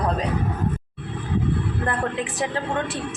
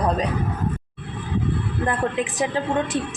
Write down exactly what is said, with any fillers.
হবে। দেখো টেক্সচারটা পুরো ঠিক